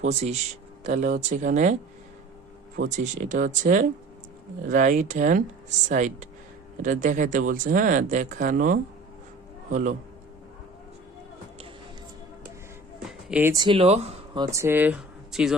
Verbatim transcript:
পঁচিশ, তাহলে হচ্ছে এখানে পঁচিশ। এটা হচ্ছে রাইট হ্যান্ড সাইড, এটা দেখাইতে বলছে, হ্যাঁ দেখানো হলো। এই ছিল হচ্ছে